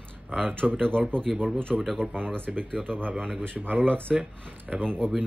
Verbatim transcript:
আর ছবিটা গল্প কি বলবো, ছবিটা গল্প আমার কাছে ব্যক্তিগতভাবে অনেক বেশি ভালো লাগছে এবং অভিনয়